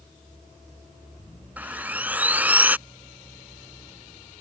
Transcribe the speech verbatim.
(no speech)